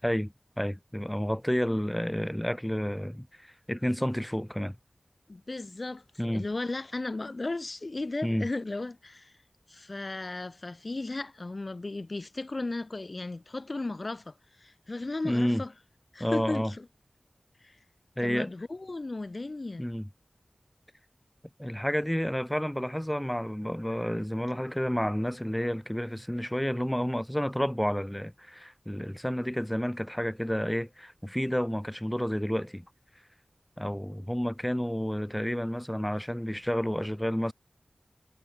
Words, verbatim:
ايوه ايوه، تبقى مغطية ال- الاكل اتنين سنتي لفوق كمان. بالظبط، اللي امم. هو لا انا ما اقدرش، ايه ده امم. اللي هو ف... ففي لا هم بي... بيفتكروا ان انا كوي... يعني تحط بالمغرفة. يا جماعة امم. مغرفة. اه اه. ده هي. مدهون ودنيا. مم. الحاجة دي أنا فعلا بلاحظها مع ب- ب- زي ما بقول لحضرتك كده، مع الناس اللي هي الكبيرة في السن شوية، اللي هم هم أساسا اتربوا على ال- ال- السمنة دي. كانت زمان كانت حاجة كده إيه، مفيدة وما كانتش مضرة زي دلوقتي. أو هم كانوا تقريبا مثلا علشان بيشتغلوا أشغال مثلا